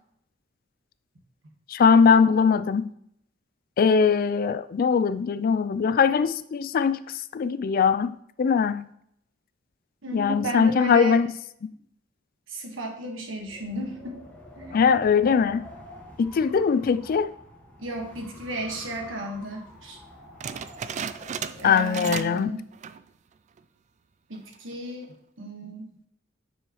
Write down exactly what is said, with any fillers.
Şu an ben bulamadım. Ee, ne olabilir, ne olabilir? Hayvan ismi sanki kısıtlı gibi ya, değil mi? Hı hı. Yani Ben de sanki hayvan böyle ismi. sıfatlı bir şey düşündüm. Ha, öyle mi? Bitirdin mi peki? Yok, bitki ve eşya kaldı. Ee, Anlıyorum. bitki... hmm,